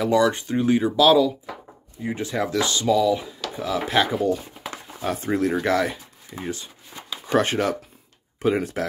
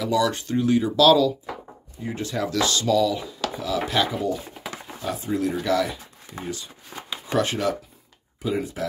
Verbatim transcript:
a large three liter bottle, you just have this small uh, packable uh, three liter guy, and you just crush it up, put it in its bag.